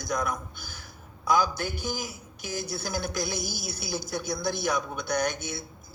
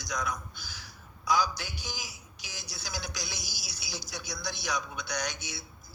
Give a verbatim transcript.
जा रहा हूँ। आप देखें कि जैसे मैंने पहले ही इसी लेक्चर के अंदर ही आपको बताया कि